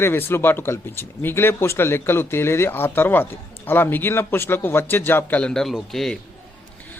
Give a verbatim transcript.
వెసులుబాటు కల్పించింది. మిగిలే పోస్టుల లెక్కలు తేలేది ఆ తర్వాతే. అలా మిగిలిన పోస్టులకు వచ్చే జాబ్ క్యాలెండర్లోకే.